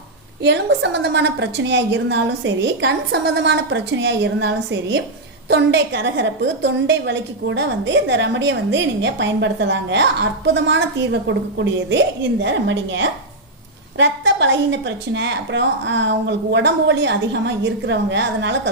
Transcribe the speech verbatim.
எலும்பு சம்பந்தமான பிரச்சனையாக இருந்தாலும் சரி, கண் சம்பந்தமான பிரச்சனையாக இருந்தாலும் சரி, தொண்டை கரகரப்பு, தொண்டை வலிக்கு கூட வந்து இந்த ரெமடியை வந்து நீங்கள் பயன்படுத்தலாங்க. அற்புதமான தீர்வை கொடுக்கக்கூடியது இந்த ரெமடிங்க. ரத்த பலகீன பிரச்சனை, அப்புறம் உங்களுக்கு உடம்பு வலி அதிகமாக இருக்கிறவங்க, அதனால்